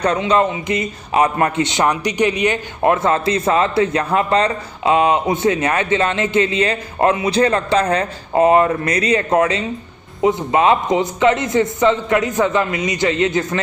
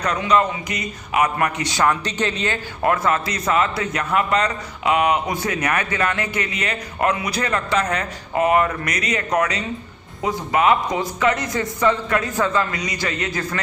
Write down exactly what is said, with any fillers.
करूंगा उनकी आत्मा की शांति के लिए और साथ ही साथ यहाँ पर आ, उसे न्याय दिलाने के लिए। और मुझे लगता है और मेरी अकॉर्डिंग उस बाप को कड़ी से सज, कड़ी सज़ा मिलनी चाहिए जिसने